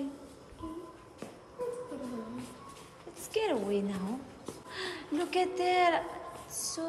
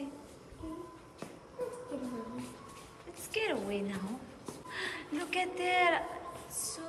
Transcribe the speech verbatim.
Let's get away now. Look at that. So